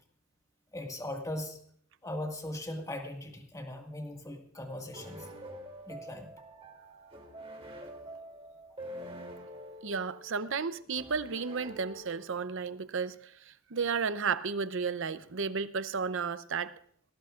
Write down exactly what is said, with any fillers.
It alters our social identity and our meaningful conversations decline. Yeah, sometimes people reinvent themselves online because they are unhappy with real life. They build personas that